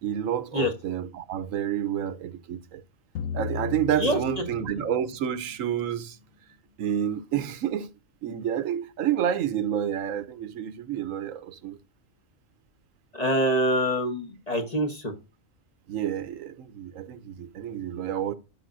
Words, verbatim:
A lot Yes. of them are very well educated. I think I think that is Yes, one yes. thing that also shows in India. I think I think Lai is a lawyer. I think he should he should be a lawyer also. Um, I think so. Yeah, yeah. I think he, I think he's a, I think he's a lawyer.